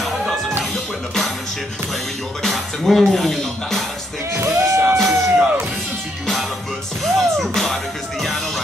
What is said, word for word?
Look when the band and shit, claiming you're the captain. Well, I'm gagging off that Alice thing. If it sounds fishy, I don't listen to you, Alberts. I'm too fly because the